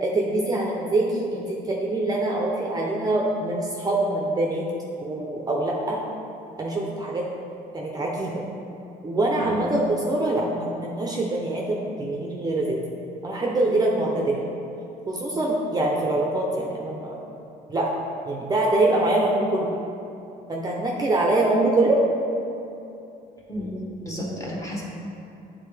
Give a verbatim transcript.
تلبسي على مزاجي، أنتِ تكلمي اللي أنا أوافق عليها من صحابها البنات و أو لأ، أنا شُفت حاجات كانت عجيبة، وأنا عامةً كسارة لأ، ما اتمناش البني آدم تغير غيرة زي دي، أنا أحب الغيرة المعتدلة، خصوصًا يعني في العلاقات يعني أنا ما لأ، يعني ده ده هيبقى معايا العمر كله، فأنت هتنكد عليَّ العمر كله؟ إمم، بالضبط، أنا باحس